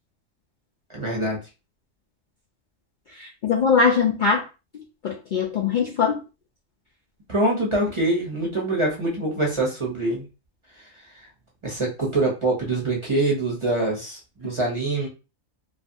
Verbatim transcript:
É verdade. Mas eu vou lá jantar, porque eu tô morrendo de fome. Pronto, tá ok. Muito obrigado. Foi muito bom conversar sobre essa cultura pop dos brinquedos, das, dos animes.